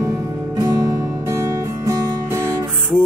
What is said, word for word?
(no speech)